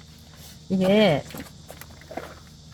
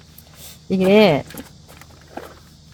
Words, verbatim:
이게